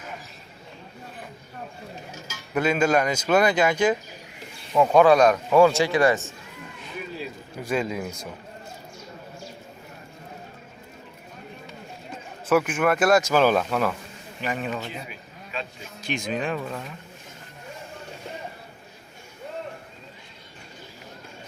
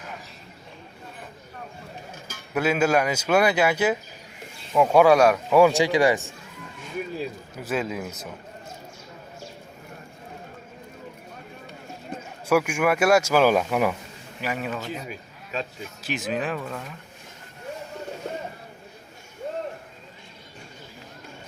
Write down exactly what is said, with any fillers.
Blenderlarning ishi bilan ekan aka. O qoralar. O'n chekirasiz. yuz ellik ming so'm. So'kish makalarchi mana ular, mana. Yangiroq ekan. ikki yuz ming bular.